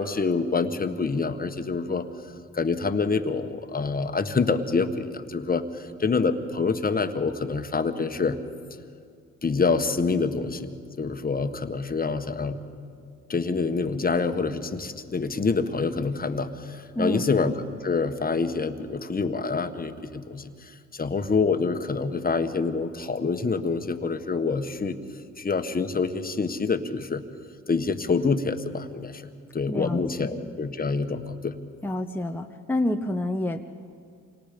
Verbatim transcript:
是完全不一样，而且就是说，感觉他们的那种呃安全等级也不一样。就是说，真正的朋友圈来说，我可能刷的真是比较私密的东西，就是说，可能是让想让真心的那种家人或者是亲那个亲近的朋友可能看到。然后 Instagram 可能是发一些，比如说出去玩啊这这些东西。小红书我就是可能会发一些那种讨论性的东西，或者是我需需要寻求一些信息的知识的一些求助帖子吧，应该是。对，我目前是这样一个状况。对，了解了。那你可能也